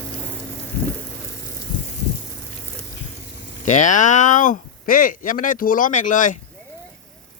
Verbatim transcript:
แจ๋วพี่ยังไม่ได้ถูล้อแม็กเลย